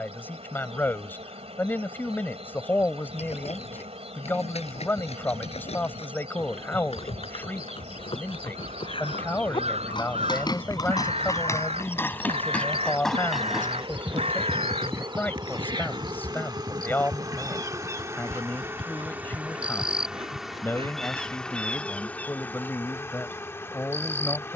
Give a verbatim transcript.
As each man rose, and in a few minutes the hall was nearly empty, the goblins running from it as fast as they could, howling, shrieking, limping, and cowering every now and then as they ran to cover their wounded feet in their hard hands, or to protect them from the frightful stamp, stamp of the armed men. Agony through which she was passing, knowing as she did, and fully believed that all is not